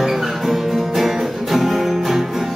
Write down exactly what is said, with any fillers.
(no speech)